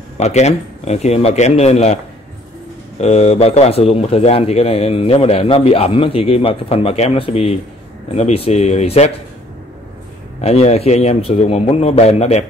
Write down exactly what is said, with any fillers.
mà kém. Khi mà kém lên là uh, và các bạn sử dụng một thời gian thì cái này nếu mà để nó bị ẩm thì cái mà cái phần mà kém nó sẽ bị nó bị reset. Đấy, như là khi anh em sử dụng mà muốn nó bền nó đẹp